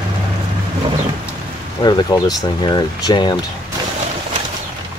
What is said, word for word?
whatever they call this thing here, jammed.